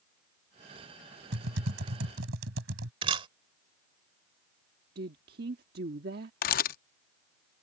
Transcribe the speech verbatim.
Did Keith do that?